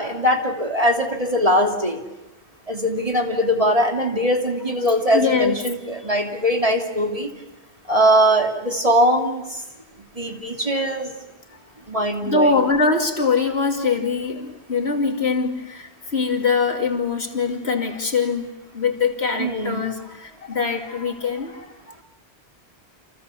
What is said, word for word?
in that as if it is the last day. Zindagi Na Mile Dobara, and then Dear Zindagi was also, as you Yes. mentioned, ni- very nice movie. Uh, the songs, the beaches, mind The blowing. overall story was really, you know, we can feel the emotional connection with the Hmm. characters that we can